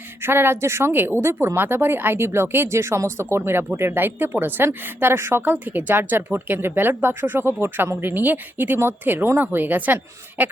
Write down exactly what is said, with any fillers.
সারা রাজ্যের সঙ্গে উদয়পুর মাতাবাড়ি আইডি ব্লকে যে সমস্ত কর্মীরা ভোটের দায়িত্বে পড়েছেন তারা সকাল থেকে যার যার ভোট কেন্দ্রে ব্যালট বাক্স সহ ভোট সামগ্রী নিয়ে ইতিমধ্যে রওনা হয়ে গেছেন।